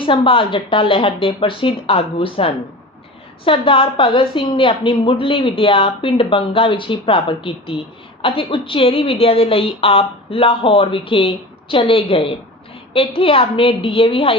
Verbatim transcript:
ਸੰਭਾਲ ਜੱਟਾ ਲਹਿਰ ਦੇ ਪ੍ਰਸਿੱਧ ਆਗੂ ਸਨ। ਸਰਦਾਰ ਭਗਤ ਸਿੰਘ ਨੇ ਆਪਣੀ ਮੁੱਢਲੀ ਵਿੱਦਿਆ ਪਿੰਡ ਬੰਗਾ ਵਿੱਚ ਹੀ ਪ੍ਰਾਪਤ ਕੀਤੀ ਅਤੇ ਉਚੇਰੀ ਵਿੱਦਿਆ ਦੇ ਲਈ ਆਪ ਲਾਹੌਰ ਵਿਖੇ ਚਲੇ ਗਏ। ਇੱਥੇ ਆਪ ਨੇ ਡੀ ਏ ਵੀ ਹਾਈ